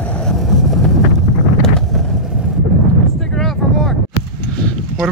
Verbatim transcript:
Stick around for more.